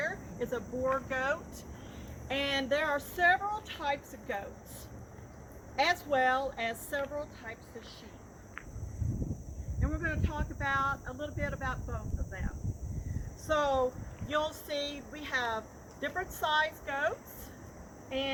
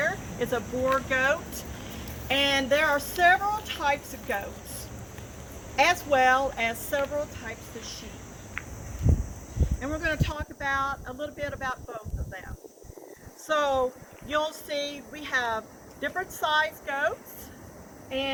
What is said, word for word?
is a boar goat, and there are several types of goats as well as several types of sheep, and we're going to talk about a little bit about both of them. So you'll see we have different size goats.